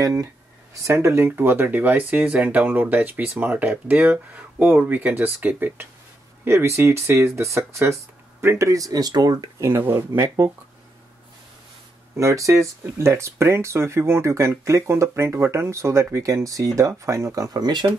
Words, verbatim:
can send a link to other devices and download the H P Smart app there, or we can just skip it. Here we see it says the success printer is installed in our MacBook. Now it says let's print, so if you want you can click on the print button so that we can see the final confirmation.